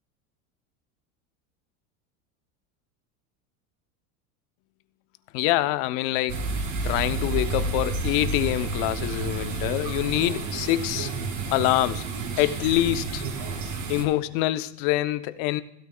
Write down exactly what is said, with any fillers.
Yeah, I mean, like trying to wake up for eight a m classes in winter, you need six alarms at least. Emotional strength and